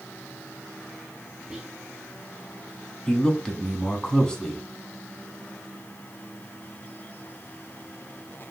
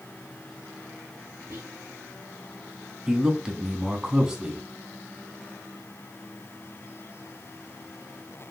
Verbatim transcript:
He looked at me more closely.